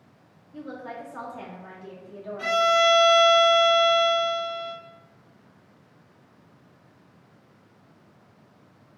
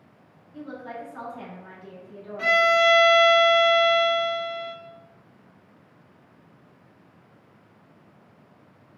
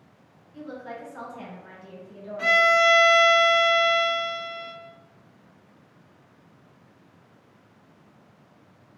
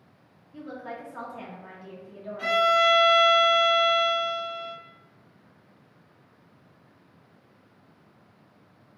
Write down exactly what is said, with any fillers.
You look like a sultana, my dear Theodora.